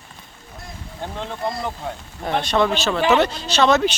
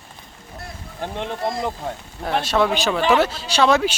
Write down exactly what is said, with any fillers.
স্বাভাবিক সময়, তবে স্বাভাবিক